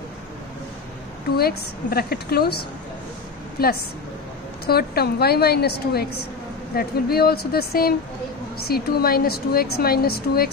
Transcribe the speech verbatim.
to x bracket close plus third term y minus two x, that will be also the same, c two minus two x minus two x